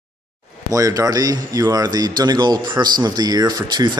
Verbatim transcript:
Moya Darley, you are the Donegal Person of the Year for two thousand